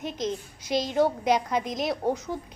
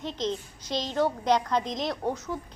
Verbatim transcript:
থেকে সেই রোগ দেখা দিলে ওষুধ